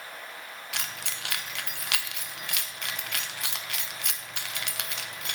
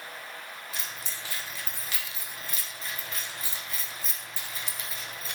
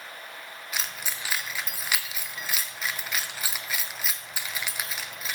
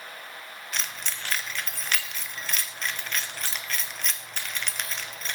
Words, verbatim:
(no speech)